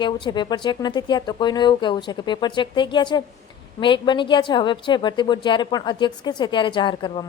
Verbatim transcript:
કેવું છે paper check નથી થયા, તો કોઈનું એવું કહેવું છે કે પેપર ચેક થઈ ગયા છે, મેરિટ બની ગયા છે, હવે છે ભરતી બોર્ડ જ્યારે પણ અધ્યક્ષ કહેશે ત્યારે જાહેર કરવામાં